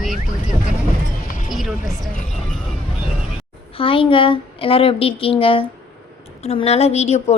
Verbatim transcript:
Erode bus stand. ஹாய்ங்க, எல்லோரும் எப்படி இருக்கீங்க? ரொம்ப நாளாக வீடியோ போ